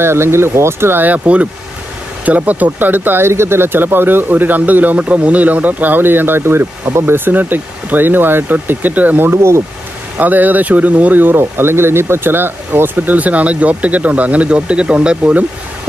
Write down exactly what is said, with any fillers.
അല്ലെങ്കിൽ ഹോസ്റ്റലായാൽ പോലും ചിലപ്പോൾ തൊട്ടടുത്തായിരിക്കത്തില്ല, ചിലപ്പോൾ അവർ ഒരു രണ്ട് കിലോമീറ്ററോ മൂന്ന് കിലോമീറ്റർ ട്രാവൽ ചെയ്യേണ്ടതായിട്ട് വരും. അപ്പോൾ ബസ്സിന് ടി ട്രെയിനുമായിട്ട് ടിക്കറ്റ് എമൗണ്ട് പോകും. അത് ഏകദേശം ഒരു നൂറ് യൂറോ അല്ലെങ്കിൽ ഇനിയിപ്പോൾ ചില ഹോസ്പിറ്റൽസിനാണ് ജോബ് ടിക്കറ്റ് ഉണ്ട്. അങ്ങനെ ജോബ് ടിക്കറ്റ് ഉണ്ടെങ്കിൽ പോലും